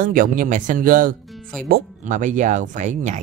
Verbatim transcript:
ứng dụng như Messenger, Facebook mà bây giờ phải nhảy